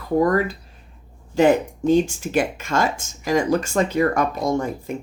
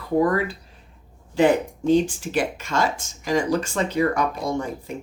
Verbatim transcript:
cord that needs to get cut, and it looks like you're up all night thinking